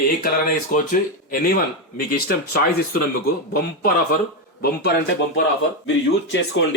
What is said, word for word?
ఏ colour అయినా తీసుకోవచ్చు. Anyone మీకు ఇష్టం చాయిస్ ఇస్తున్నాం మీకు. బంపర్ ఆఫర్, బంపర్ అంటే బంపర్ ఆఫర్, మీరు యూజ్ చేసుకోండి.